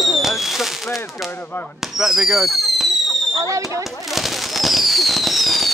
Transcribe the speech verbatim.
Let's got the flares going at the moment. Better be good. Oh, there we go.